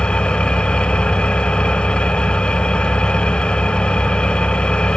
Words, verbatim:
(no speech)